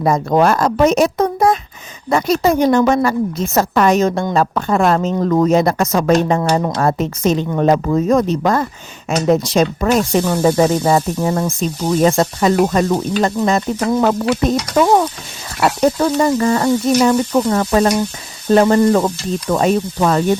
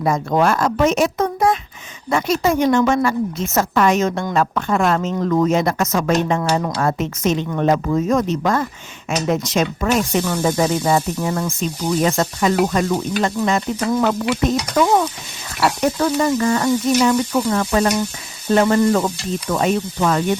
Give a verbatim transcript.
Nagawa? Abay, eto na. Nakita niyo naman, naggisa tayo ng napakaraming luya na kasabay na nga nung ating siling labuyo, di ba? And then, syempre, sinundan na rin natin yan ng sibuyas at halu-haluin lang natin ng mabuti ito. At ito na nga, ang ginamit ko nga palang laman loob dito ay yung tuwalya